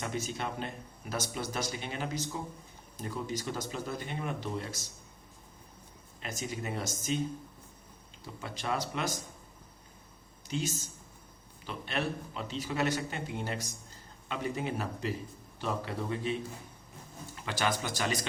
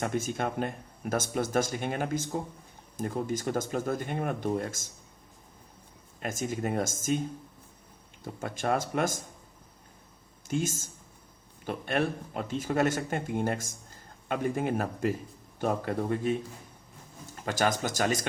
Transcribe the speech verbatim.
अभी सीखा आपने दस प्लस दस लिखेंगे ना बीस को, देखो बीस को दस प्लस दस लिखेंगे ना दो एक्स, ऐसे ही लिख देंगे अस्सी, तो पचास प्लस तीस तो एल, और तीस को क्या लिख सकते हैं तीन एक्स। अब लिख देंगे नब्बे, तो आप कह दोगे कि पचास प्लस चालीस